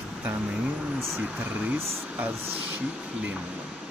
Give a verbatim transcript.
Tamen ŝi tris al ŝi limon.